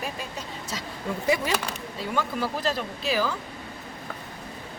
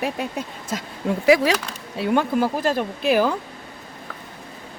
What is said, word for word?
빼 빼 빼. 자, 이런 거 빼고요. 자, 요만큼만 꽂아줘 볼게요.